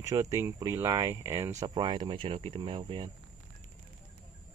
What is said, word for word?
sure thing, please like and subscribe to my channel, Peter Melvin.